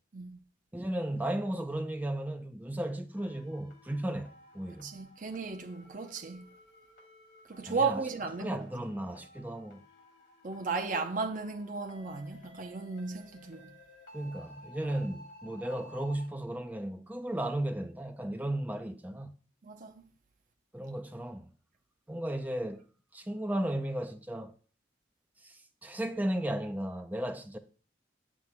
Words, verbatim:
음. 이제는 나이 먹어서 그런 얘기하면은 좀 눈살 찌푸려지고 불편해 오히려. 그렇지. 괜히 좀 그렇지. 그렇게 좋아 아니야, 보이진 않는 거 안 들었나 싶기도 하고. 너무 나이에 안 맞는 행동하는 거 아니야? 약간 이런 생각도 들고. 그러니까 이제는 뭐 내가 그러고 싶어서 그런 게 아니고 급을 나누게 된다. 약간 이런 말이 있잖아. 맞아. 그런 것처럼 뭔가 이제 친구라는 의미가 진짜 퇴색되는 게 아닌가. 내가 진짜